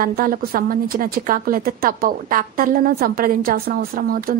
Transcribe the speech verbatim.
దంతాలకు సంబంధించిన చికాకులు అయితే తప్పవు. డాక్టర్లను సంప్రదించాల్సిన అవసరం అవుతుంది.